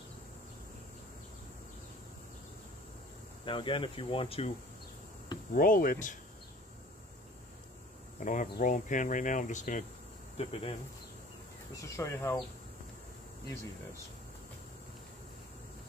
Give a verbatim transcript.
Now again, if you want to roll it, I don't have a rolling pan right now, I'm just going to dip it in. Just to show you how easy it is.